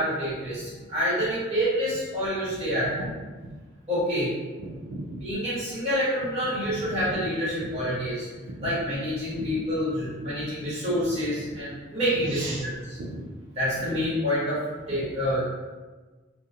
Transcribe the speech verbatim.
to take risks. Either you take risks or you stay at home. Okay, being a single entrepreneur, you should have the leadership qualities like managing people, r- managing resources, and making decisions. That's the main point of take, uh,